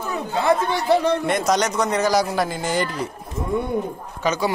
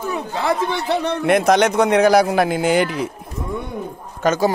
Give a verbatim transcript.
నేను తలెత్తుకొని తిరగలేకుండా నేను ఏటికి కడుక్కో.